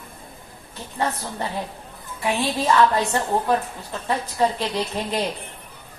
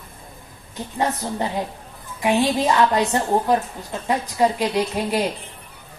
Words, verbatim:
कितना सुंदर है। कहीं भी आप ऐसा ऊपर उसको टच करके देखेंगे